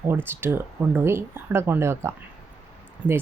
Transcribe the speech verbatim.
ഓടിച്ചിട്ട് കൊണ്ടുപോയി അവിടെ കൊണ്ടുപോയി വെക്കാം.